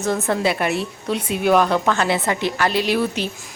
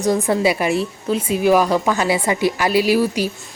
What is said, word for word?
अजून संध्याकाळी तुलसी विवाह पाहण्यासाठी आलेली होती.